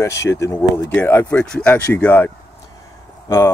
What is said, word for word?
best shit in the world to get. I've actually got uh